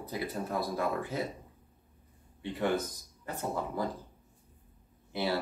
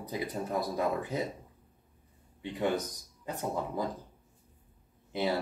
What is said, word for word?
I'll take a ten thousand dollar hit because that's a lot of money. And